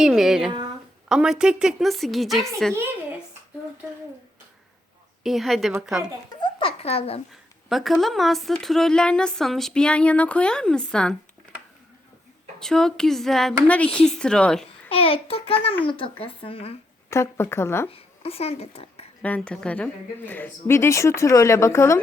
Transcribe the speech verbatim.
Giymeyelim. Ama tek tek nasıl giyeceksin? Anne giyeriz. Durdururuz. İyi hadi bakalım. Hadi bakalım. Bakalım Aslı, troller nasılmış? Bir yan yana koyar mısın? Çok güzel. Bunlar ikiz troll. Evet, takalım mı tokasını? Tak bakalım. Sen de tak. Ben takarım. Bir de şu trole bakalım.